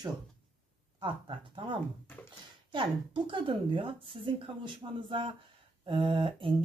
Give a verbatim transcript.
Şu alttaki, tamam mı? Yani bu kadın diyor sizin kavuşmanıza e, engel